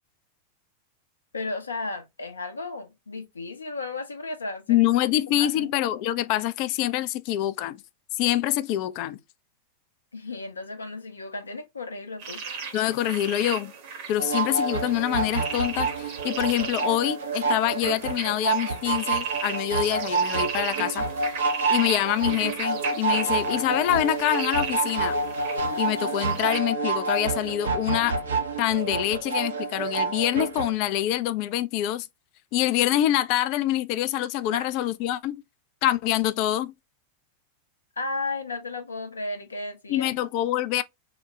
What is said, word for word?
Pero, o sea, es algo difícil o algo así porque, o sea, se, No se es difícil, equivocan. pero lo que pasa es que siempre se equivocan, siempre se equivocan. Y entonces cuando se equivocan tienes que corregirlo tú. Tengo que corregirlo yo, pero siempre se equivocan de una manera tonta. Y por ejemplo, hoy estaba, yo había terminado ya mis quince al mediodía, o sea, yo me iba a ir para la casa, y me llama mi jefe y me dice, Isabela, ven acá, ven a la oficina. Y me tocó entrar y me explicó que había salido una tan de leche que me explicaron el viernes con la ley del dos mil veintidós y el viernes en la tarde el Ministerio de Salud sacó una resolución cambiando todo Ay, no te lo puedo creer. ¿Y qué y me decía? tocó volver